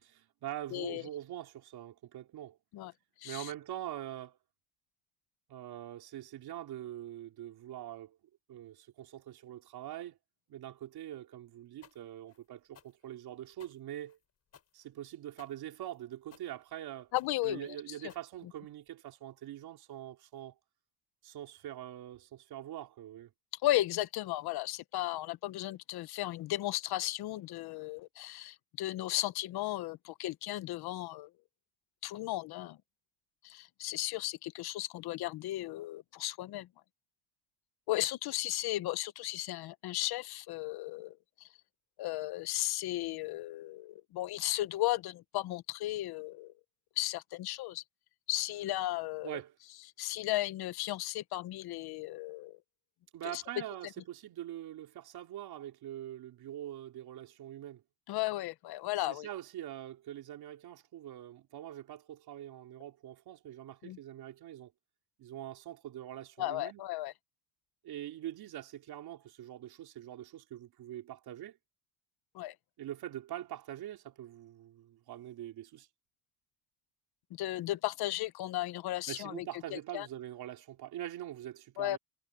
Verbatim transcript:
Bah, je vous je vous Et rejoins sur ça, hein, complètement. Ouais. Mais en même temps, heu heu, c'est c'est bien de de vouloir, heu heu, se concentrer sur le travail, mais d'un côté, heu, comme vous le dites, heu, on peut pas toujours contrôler ce genre de choses, mais c'est possible de faire des efforts des deux côtés. Après, heu, Ah oui, oui, il y a il bien y a il y a des sûr. façons de Mmh mh. communiquer de façon intelligente sans sans sans se faire, heu, sans se faire voir, quoi, oui. Oui, exactement, voilà, c'est pas on n'a pas besoin de te faire une démonstration de de nos sentiments, heu, pour quelqu'un devant, heu, tout le monde, hein. C'est sûr, c'est quelque chose qu'on doit garder, heu, pour soi-même, ouais. Ouais, surtout si c'est bon, surtout si c'est un un chef, heu heu, c'est, heu, bon, il se doit de ne pas montrer, heu, certaines choses. S'il a, heu, Ouais. s'il a une fiancée parmi les, heu, Bah, de ses après, petites heu, c'est amies possible de le le faire savoir avec le le bureau, heu, des relations humaines. Ouais, ouais, ouais, C'est voilà, oui. ça aussi, heu, que les Américains, je trouve, heu, enfin moi j'ai pas trop travaillé en Europe ou en France, mais j'ai remarqué que Mmh. les Américains, ils ont ils ont un centre de relations Ah ouais, humaines ouais, ouais. et ils le disent assez clairement que ce genre de choses, c'est le genre de choses que vous pouvez partager Ouais. et le fait de pas le partager, ça peut vous ramener des des soucis. De de partager qu'on a une Bah, relation si vous avec, heu, partagez pas que quelqu'un. vous avez une relation par imaginons, vous êtes Ouais. supérieur